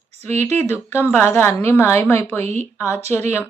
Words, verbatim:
Sweety దుఃఖం బాధ అన్నీ మాయమైపోయి ఆశ్చర్యం